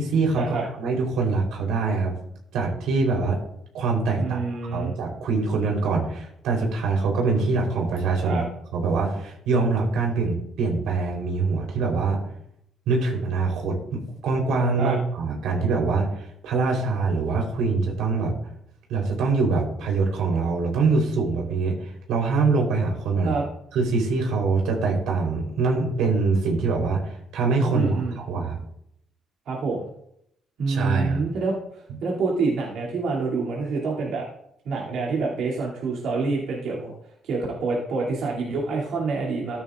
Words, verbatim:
ซี่เขาจะทำให้ทุกคนรักเขาได้ครับจากที่แบบว่าความแตกต่างของเขาจากควีนคนก่อนๆแต่สุดท้ายเขาก็เป็นที่รักของประชาชนเขาแบบว่ายอมรับการเปลี่ยนเปลี่ยนแปลงมีหัวที่แบบว่านึกถึงอนาคตกว้างๆมากกว่าการที่แบบว่าพระราชาหรือว่าควีนจะต้องแบบเราจะต้องอยู่แบบพยศของเราเราต้องอยู่สูงแบบนี้เราห้ามลงไปหาคนนั้นคือซีซี่เขาจะแตกต่างนั่นเป็นสิ่งที่แบบว่าทำให้คนรักเขาว่าครับผมอืใช่ครับมแล้วแล้วปกติหนังแนวที่วาโลดูมันก็คือต้องเป็นแบบหนังแนวที่แบบ based on true story เป็นเกี่ยวกับเกี่ยวกับประวัติประวัติศาสตร์หยิบยกไอคอนในอดีตมา